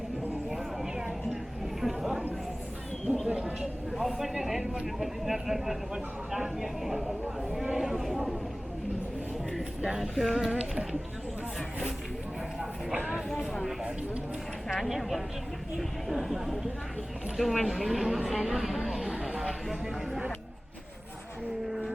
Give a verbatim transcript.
Satu. Sana ba? Ito man, ganyan mo sana.